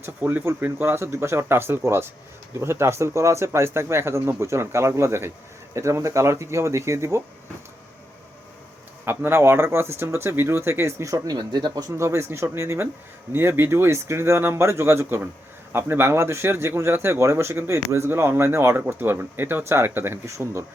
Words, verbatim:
আচ্ছা fully full print করা আছে, দুই পাশে আবার টার্সেল করা আছে, দুই পাশে টার্সেল করা আছে। প্রাইস থাকবে এক হাজার নব্বই। চলেন কালারগুলো দেখাই। এটার মধ্যে কালার কী কী হবে দেখিয়ে দিব। আপনারা অর্ডার করার সিস্টেমটা হচ্ছে ভিডিও থেকে স্ক্রিনশট নেবেন, যেটা পছন্দ হবে স্ক্রিনশট নিয়ে নেবেন, নিয়ে ভিডিও স্ক্রিনে দেওয়া নাম্বারে যোগাযোগ করবেন। আপনি বাংলাদেশের যে কোনো জায়গা থেকে ঘরে বসে কিন্তু এই ড্রেসগুলো অনলাইনে অর্ডার করতে পারবেন। এটা হচ্ছে আরেকটা, দেখেন কি সুন্দর।